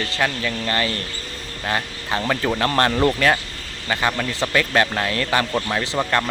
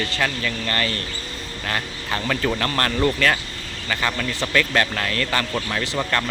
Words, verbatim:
ชั่นยังไงนะถังบรรจุน้ำมันลูกเนี้ยนะครับมันมีสเปคแบบไหนตามกฎหมายวิศวกรรม